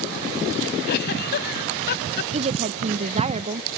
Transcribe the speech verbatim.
Egypt had seemed desirable.